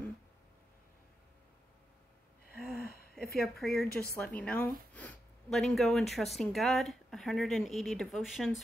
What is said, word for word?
If you have prayer, just let me know. Letting go and trusting God, one hundred eighty devotions